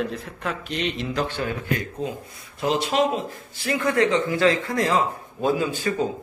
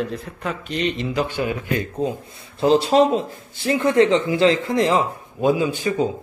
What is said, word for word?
이제 세탁기, 인덕션 이렇게 있고, 저도 처음 본 싱크대가 굉장히 크네요. 원룸 치고.